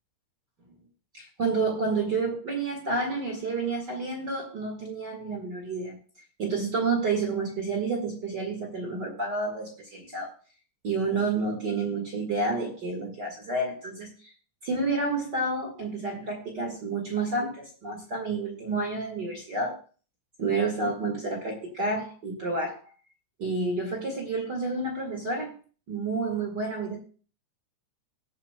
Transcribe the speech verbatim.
Cuando cuando yo venía estaba en la universidad y venía saliendo, no tenía ni la menor idea. Y entonces todo el mundo te dice como especialízate, especialízate, lo mejor pagado es lo especializado. Y uno no tiene mucha idea de qué es lo que vas a hacer. Entonces, sí me hubiera gustado empezar prácticas mucho más antes, no hasta mi último año de universidad. Sí me hubiera gustado como empezar a practicar y probar. Y yo fue que seguí el consejo de una profesora muy, muy buena, muy